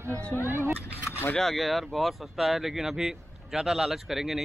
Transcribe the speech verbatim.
मज़ा आ गया यार, बहुत सस्ता है, लेकिन अभी ज़्यादा लालच करेंगे नहीं।